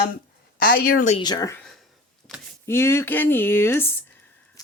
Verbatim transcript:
Um, at your leisure. You can use